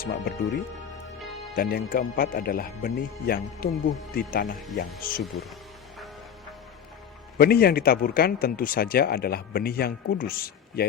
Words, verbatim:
semak berduri. Dan yang keempat adalah benih yang tumbuh di tanah yang subur. Benih yang ditaburkan tentu saja adalah benih yang kudus,